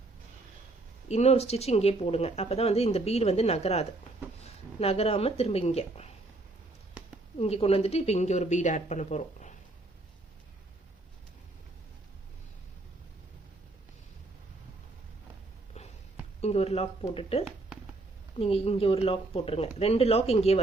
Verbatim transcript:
இன்னொரு ஸ்டிச் இங்கே போடுங்க. அப்போ தான் வந்து இந்த பீடு வந்து நகராது. நகராமல் திரும்ப இங்கே இங்கே கொண்டு வந்துட்டு இப்போ இங்கே ஒரு பீடு ஆட் பண்ண போகிறோம். இங்கே ஒரு லாக் போட்டுட்டு நீங்கள் இங்கே ஒரு லாக் போட்டுருங்க. ரெண்டு லாக் இங்கே